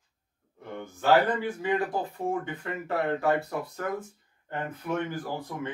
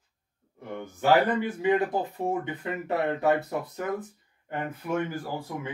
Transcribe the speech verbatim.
uh, xylem is made up of four different types of cells, and phloem is also made